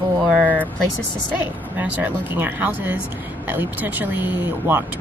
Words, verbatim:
for places to stay. We're gonna start looking at houses that we potentially want to